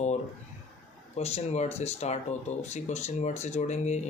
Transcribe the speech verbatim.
और question word से start हो तो उसी क्वेश्चन वर्ड से जोड़ेंगे।